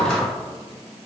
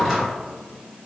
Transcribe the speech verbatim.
(no speech)